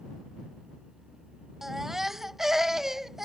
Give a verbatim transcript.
(no speech)